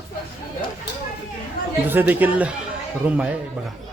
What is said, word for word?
दुसरे देखील रूम आहे बघा.